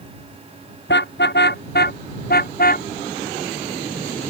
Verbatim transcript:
(no speech)